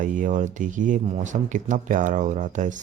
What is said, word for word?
ये और देखिए मौसम कितना प्यारा हो रहा था इस